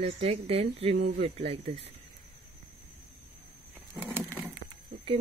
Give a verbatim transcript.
latex, then remove it like this. Okay.